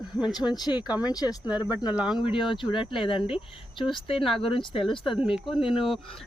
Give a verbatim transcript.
మంచి మంచి కామెంట్స్ చేస్తున్నారు, బట్ నా లాంగ్ వీడియో చూడట్లేదండి. చూస్తే నా గురించి తెలుస్తుంది మీకు. నేను